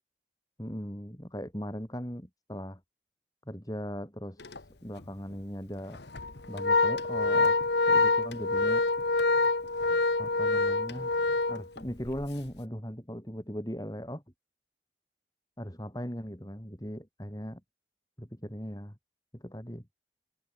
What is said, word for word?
Mhm, kayak kemarin kan setelah kerja terus belakangan ini ada banyak layoff kayak gitu kan jadinya apa namanya, harus mikir ulang nih, waduh nanti kalau tiba-tiba di layoff harus ngapain kan gitu kan. Jadi akhirnya berpikirnya ya itu tadi.